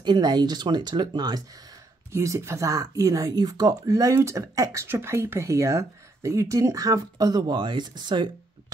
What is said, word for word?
in there, you just want it to look nice, use it for that. You know, you've got loads of extra paper here that you didn't have otherwise, so